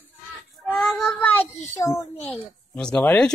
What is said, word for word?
Разговаривать еще умеет. Разговаривать?